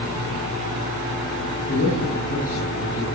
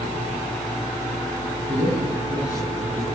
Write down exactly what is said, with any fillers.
Create a place for people.